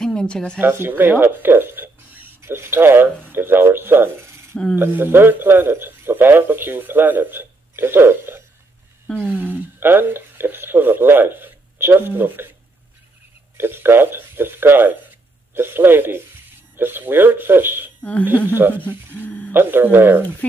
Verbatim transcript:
생명체가 살 수 있고요. As you may have guessed, the star is our sun. 음. And the third planet, the barbecue planet, is Earth. 음. And it's full of life. Just 음. look. It's got this guy, this lady, this weird fish, pizza, underwear.